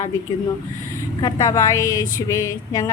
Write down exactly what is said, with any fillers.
സാധിക്കുന്നു. കർത്താവായ യേശുവേ, ഞങ്ങൾ